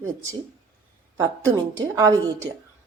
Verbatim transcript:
വെച്ച് പത്ത് മിനിറ്റ് ആവി കയറ്റുക.